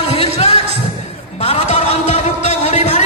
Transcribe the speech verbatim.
হিজরাক্স ভারতের অন্তর্ভুক্ত